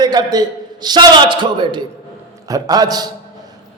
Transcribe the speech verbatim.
करते शाबाश खो बैठे। और आज